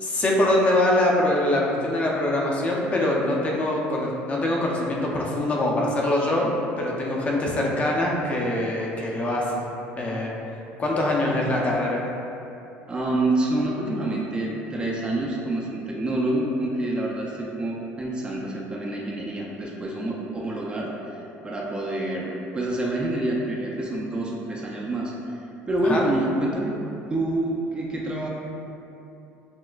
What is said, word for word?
sé por dónde va la, pro- la cuestión de la programación, pero no tengo, cono- no tengo conocimiento profundo como para hacerlo yo, pero tengo gente cercana que, que lo hace. Eh, ¿cuántos años es la carrera? Am, son aproximadamente tres años como es un tecnólogo, aunque la verdad estoy como pensando hacer también la ingeniería, después homo- homologar para poder pues hacer la ingeniería, creería que son dos o tres años más. Pero bueno, Ajá. y cuéntame, ¿tú en qué trabajas?